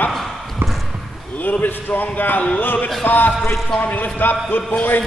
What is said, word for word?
A little bit stronger, a little bit faster each time you lift up. Good boy.